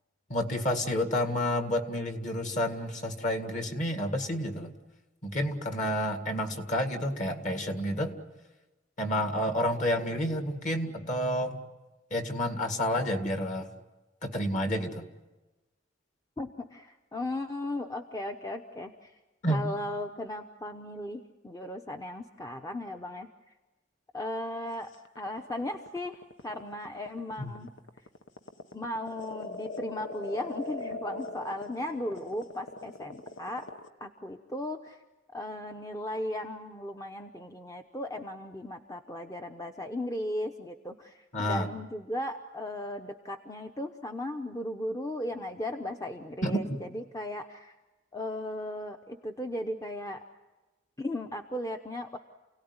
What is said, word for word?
motivasi utama buat milih jurusan sastra Inggris ini apa sih gitu loh? Mungkin karena emang suka gitu, kayak passion gitu. Emang eh, orang tua yang milih ya mungkin, atau ya cuman asal aja biar eh, keterima aja gitu. Hmm, oke oke oke. Kalau kenapa milih jurusan yang sekarang ya Bang ya? Eh, alasannya sih karena emang mau diterima kuliah mungkin ya Bang. Soalnya dulu pas S M A aku itu eh, nilai yang lumayan tingginya itu emang di mata pelajaran bahasa Inggris gitu. Dan Ah, juga eh, dekatnya itu sama guru-guru yang ngajar bahasa Inggris. Jadi kayak eh, itu tuh jadi kayak aku lihatnya